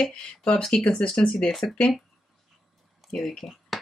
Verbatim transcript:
तो आप इसकी कंसिस्टेंसी देख सकते हैं, ये देखें